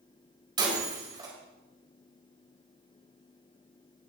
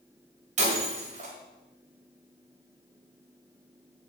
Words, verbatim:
(no speech)